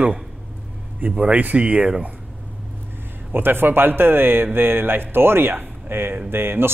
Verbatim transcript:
y por ahí siguieron. Usted fue parte de, de la historia, eh, de no